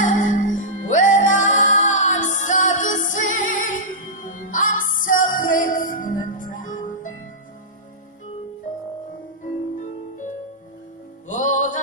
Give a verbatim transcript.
When I start to sing, I'm so grateful and proud. Oh,